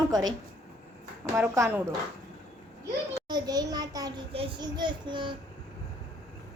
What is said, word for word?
કરે અમારો કાનુડો. જય માતાજી, જય શ્રી કૃષ્ણ.